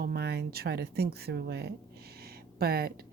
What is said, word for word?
mind try to think through it. But